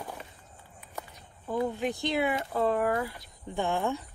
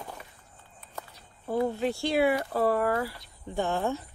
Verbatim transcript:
Over here are the